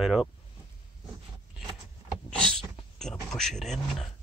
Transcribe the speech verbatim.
Right up. Just gonna push it in.